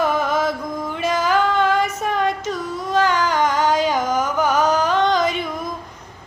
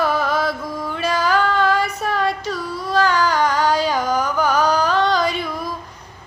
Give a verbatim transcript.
गुण सतुआय वरु